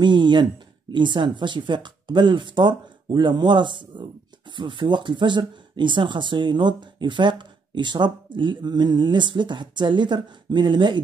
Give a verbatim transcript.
يوميا الانسان فاش يفيق قبل الفطور ولا مورا في وقت الفجر، الانسان خاصو ينوض يفيق يشرب من نصف لتر حتى لتر من الماء